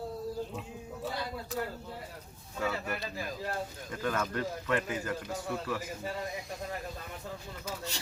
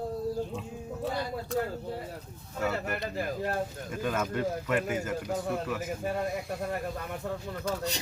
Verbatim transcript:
এটা রাবে ফাইটে যাচ্ছে ছোট আছে